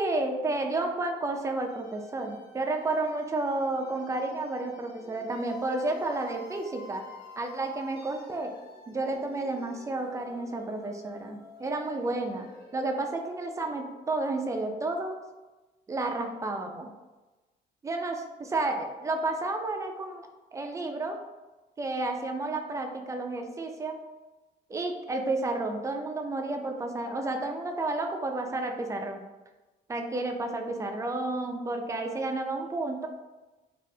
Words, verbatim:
te dio un buen consejo el profesor. Yo recuerdo mucho con cariño a varios profesores también. Por cierto, a la de física, a la que me costé, yo le tomé demasiado cariño a esa profesora. Era muy buena. Lo que pasa es que en el examen, todos, en serio, todos la raspábamos. Yo no, o sea, lo pasábamos era con el libro, que hacíamos la práctica, los ejercicios, y el pizarrón. Todo el mundo moría por pasar, o sea, todo el mundo estaba loco por pasar al pizarrón. O sea, quiere pasar al pizarrón, porque ahí se ganaba un punto.